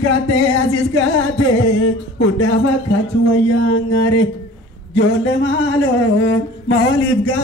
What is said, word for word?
Kate Aziz Kate, Udafa Katuayangare, Jole Malo, Maolif